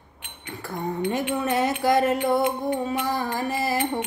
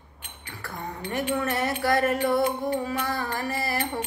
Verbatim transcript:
कौन गुण कर लो गुमान हो